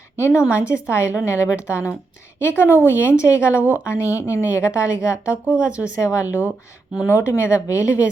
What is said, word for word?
నిన్ను మంచి స్థాయిలో నిలబెడతాను. ఇక నువ్వు ఏం చేయగలవు అని నిన్ను ఎగతాళిగా తక్కువగా చూసేవాళ్ళు నోటి మీద వేలు వేసి